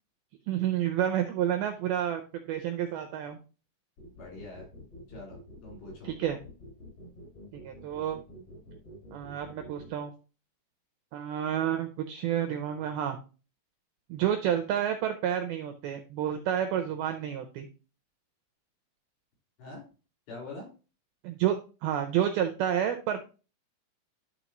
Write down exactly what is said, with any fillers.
इस बार मैंने बोला ना, पूरा प्रिपरेशन के साथ आया हूँ। बढ़िया है। चलो तुम पूछो। ठीक है। ठीक है तो अ, अब मैं पूछता हूँ। अ, कुछ दिमाग में, हाँ। जो चलता है पर पैर नहीं होते, बोलता है पर जुबान नहीं होती। हाँ, क्या बोला? जो हाँ, जो चलता है पर